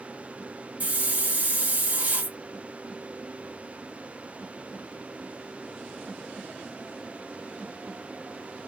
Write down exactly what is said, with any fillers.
(no speech)